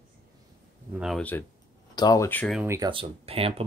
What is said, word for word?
And that was at Dollar Tree, and we got some Pampa